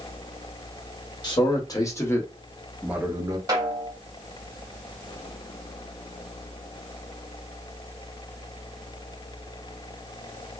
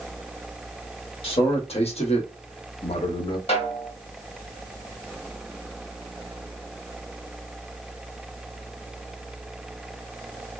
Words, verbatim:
Sora tasted it, muttered the Nook.